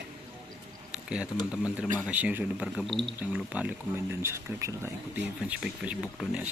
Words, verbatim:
Kaya teman-teman terima kasih yang sudah bergabung. Jangan lupa like, komen, dan subscribe serta ikuti fanspage Facebook Doni Asyik.